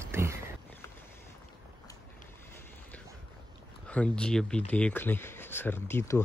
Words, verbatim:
हाँ जी, अभी देख लें, सर्दी तो